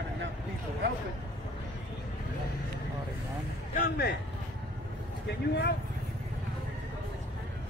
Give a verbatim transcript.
enough people helping. Young man, can you help?